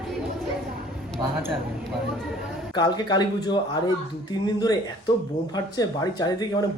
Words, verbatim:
কালকে কালী পুজো, আর এই দু তিন দিন ধরে এত বোম ফাটছে বাড়ির চারিদিকে, মানে